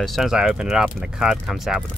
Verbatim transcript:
As soon as I open it up and the card comes out with the